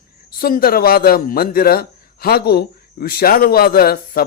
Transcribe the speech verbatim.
ಸುಂದರವಾದ ಮಂದಿರ ಹಾಗೂ ವಿಶಾಲವಾದ